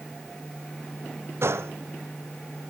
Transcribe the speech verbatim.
(no speech)